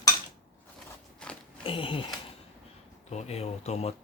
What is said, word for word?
เอตัวเอวตัวมอ